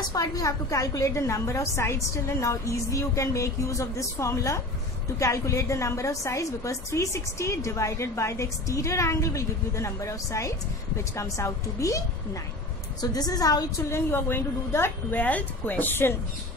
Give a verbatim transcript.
First part, we have to calculate the number of sides children. Now easily you can make use of this formula to calculate the number of sides, because three hundred sixty divided by the exterior angle will give you the number of sides, which comes out to be nine. So this is how, children, you are going to do the twelfth question.